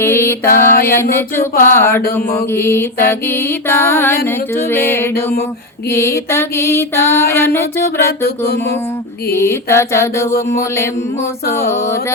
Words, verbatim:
గీతాయనుచు పాడుము గీత గీతాయనుచు వేడుము గీత గీతాయనుచు బ్రతుకుము గీత చదువుము లెమ్ము సోద